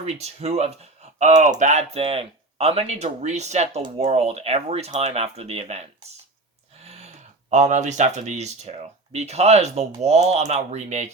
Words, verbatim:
Every two of... Oh, bad thing. I'm gonna need to reset the world every time after the events. Um, at least after these two. Because the wall, I'm not remaking.